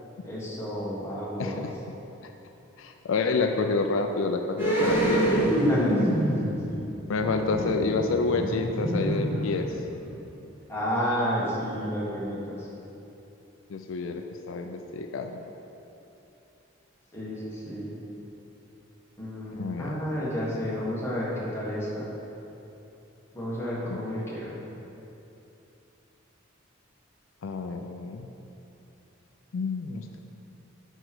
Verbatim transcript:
A ver, la cogió rápido, la cogió rápido. Me faltó hacer, iba a hacer huellitas ahí de pies. Yo soy el que estaba investigando. A ver, Ah, ya sé, vamos a ver qué tal esta. Vamos a ver cómo me quedo. a ver. Mm, no está.